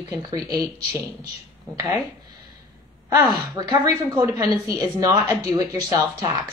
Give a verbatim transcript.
you can create change, okay? Ah, recovery from codependency is not a do-it-yourself task.